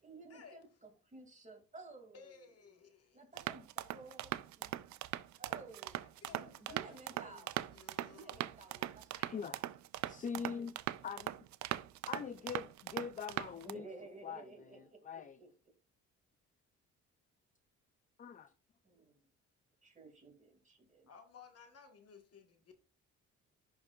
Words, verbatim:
音乐的天空变深哦，那当然走哦，音乐没到，音乐没到。See, I, I need to give, give that man wings to fly, man. Like, ah. Sure she did, she did. Oh, well, now, now we know say the